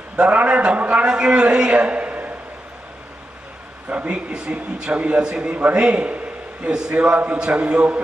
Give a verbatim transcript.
डराने धमकाने की भी रही है। कभी किसी की छवि ऐसी नहीं बनी कि सेवा की छवियों